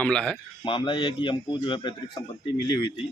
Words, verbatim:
मामला है? मामला ये है कि हमको जो है पैतृक संपत्ति मिली हुई थी